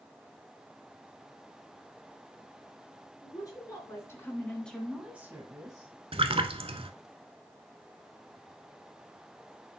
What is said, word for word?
Would you not like to come and enter my service?